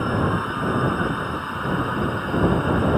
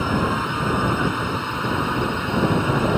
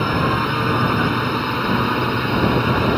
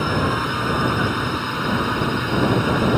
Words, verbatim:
(no speech)